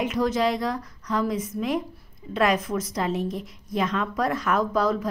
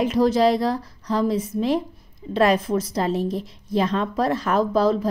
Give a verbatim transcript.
Melt हो जाएगा, हम इसमें ड्राई फ्रूट्स डालेंगे। यहाँ पर हाफ बाउल भर